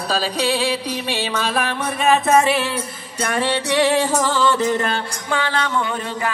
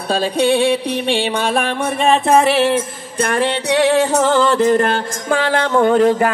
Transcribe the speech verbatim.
तल खेती में माला मुर्गा चारे चारे दे हो देउरा माला मुर्गा